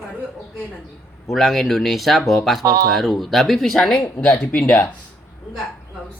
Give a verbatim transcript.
baru oke nanti. Pulang Indonesia bawa paspor oh. baru, tapi visanya nggak dipindah? Enggak, nggak usah.